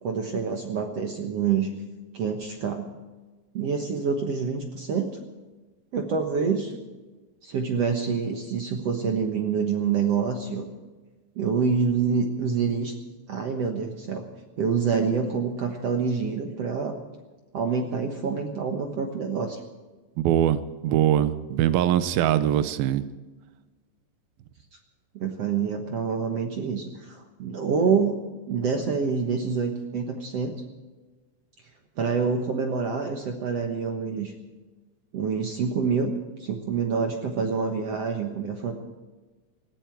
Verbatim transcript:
quando eu chegasse a bater esses meus quinhentos k. E esses outros vinte por cento, eu talvez, se eu tivesse, se isso fosse ali vindo de um negócio, eu usi- usaria, ai meu Deus do céu, eu usaria como capital de giro para aumentar e fomentar o meu próprio negócio. Boa, boa. Bem balanceado você, hein? Eu faria provavelmente isso. Ou dessas, desses oitenta por cento, para eu comemorar, eu separaria uns, uns cinco mil, cinco mil dólares para fazer uma viagem com minha família.